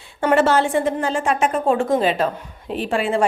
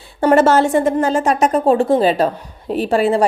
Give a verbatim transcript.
നമ്മുടെ ബാലചന്ദ്രൻ നല്ല തട്ടൊക്കെ കൊടുക്കും കേട്ടോ ഈ പറയുന്ന